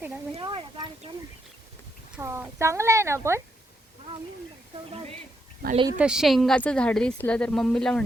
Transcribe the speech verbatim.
हा चांगलं आहे ना. पण मला इथं शेंगाचं झाड दिसलं तर मम्मीला म्हण